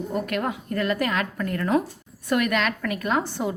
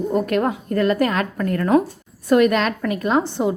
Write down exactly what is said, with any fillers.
ஓகேவா, இது எல்லாத்தையும் ஆட் பண்ணிடணும். ஸோ இதை ஆட் பண்ணிக்கலாம். ஸோ